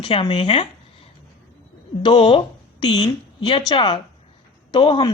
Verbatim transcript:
संख्या में है दो, तीन या चार, तो हम